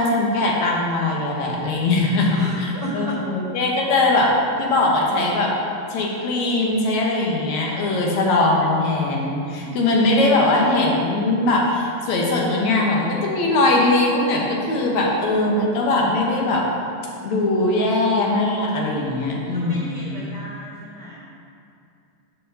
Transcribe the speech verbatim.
ฉันแก่ตามวัยอะแหละอะไรอย่างเงี้ยเออเนี่ยก็จะแบบที่บอกอะใช้แบบใช้ครีมใช้อะไรอย่างเงี้ยเออชะลอมันแทนคือมันไม่ได้แบบว่าเห็นแบบสวยสดงดงามหรอกมันจะมีรอยริ้วเนี่ยก็คือแบบเออมันก็แบบไม่ได้แบบดูแย่มากอะไรอย่างเงี้ยอืก็ไม่ม เทรนไว้ได้ใช่ไหม